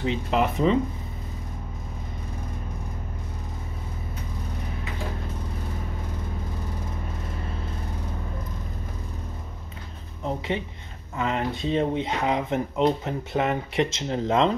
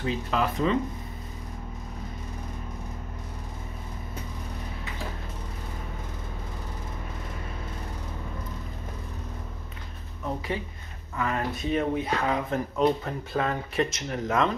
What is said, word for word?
Suite bathroom. Okay, and here we have an open plan kitchen and lounge.